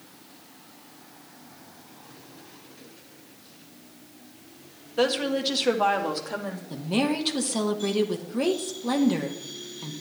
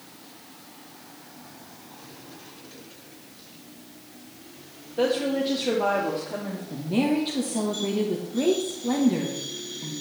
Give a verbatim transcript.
Those religious revivals come in. The marriage was celebrated with great splendor, and